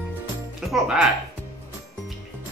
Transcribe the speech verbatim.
It's not bad.